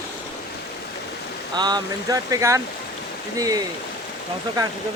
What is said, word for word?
um, enjoy pe kan ini langsung kan